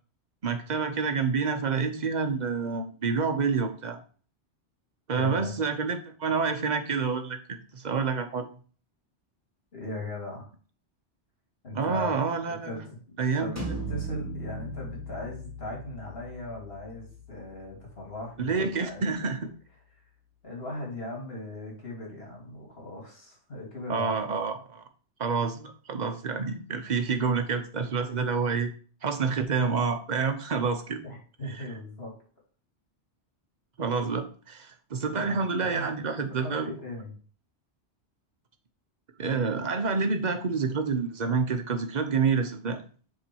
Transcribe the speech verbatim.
مكتبة كده جنبينا، فلقيت فيها ال- بيبيعوا بيلي وبتاع. فبس اه كلمتك وانا واقف هناك كده اقول لك تسألك على الحوار ده. يا جدع انت اه اه لا انت لا لا، بت- ايام طب كده. بتتصل يعني، انت بت عايز تعكنن عليا ولا عايز آه، تفرحني ليه ولا كده؟ عايز ايه؟ الواحد يا عم كبر يا عم وخلاص، كبر اه وعقل. اه اه خلاص بقى خلاص، يعني كان في في جملة كده بتتقال في الوقت ده اللي هو ايه، حسن الختام، اه فاهم. خلاص كده. بالظبط. خلاص بقى. بس صدقني الحمد لله يعني الواحد افتكرت ايه فاهم. تاني؟ آه عارف، قلبت بقى كل ذكريات زمان كده، كانت ذكريات جميلة صدقني.